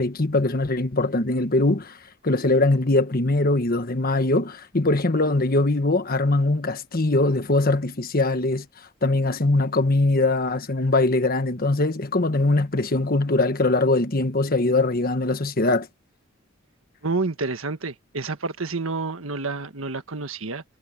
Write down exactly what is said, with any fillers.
Arequipa, que es una feria importante en el Perú, que lo celebran el día primero y dos de mayo. Y por ejemplo, donde yo vivo, arman un castillo de fuegos artificiales, también hacen una comida, hacen un baile grande. Entonces, es como tener una expresión cultural que a lo largo del tiempo se ha ido arraigando en la sociedad. Oh, interesante. Esa parte sí no, no la, no la conocía.